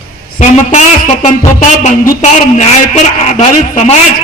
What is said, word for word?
समता, स्वतंत्रता, बंधुता और न्याय पर आधारित समाज